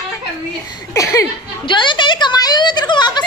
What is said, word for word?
जो जो तेरी कमाई हुई तेरे को वापस